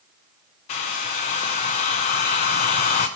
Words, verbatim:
(no speech)